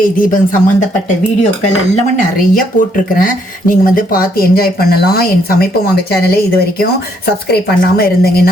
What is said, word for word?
தீபம் சம்மந்தப்பட்ட வீடியோக்கள் எல்லாமே நிறைய போட்டிருக்கிறேன். நீங்கள் வந்து பார்த்து என்ஜாய் பண்ணலாம். என் சமைப்போம் வாங்க சேனலை இது வரைக்கும் சப்ஸ்கிரைப் பண்ணாமல் இருந்தீங்கன்னா